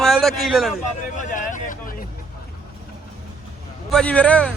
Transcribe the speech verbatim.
ਮੈਂ ਤਾਂ ਕੀ ਲੈ ਲੈਣੀ ਭਾਜੀ ਵੀਰ।